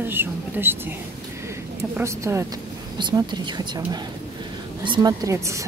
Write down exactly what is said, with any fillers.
Подожди. Я просто это посмотреть хотела. Осмотреться.